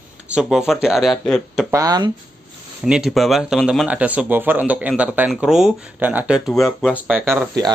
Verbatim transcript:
Subwoofer di area depan. Ini di bawah teman-teman ada subwoofer untuk entertain crew dan ada dua buah speaker di